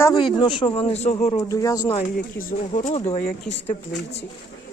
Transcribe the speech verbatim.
Та видно, що вони з огороду. Я знаю, які з огороду, а які з теплиці.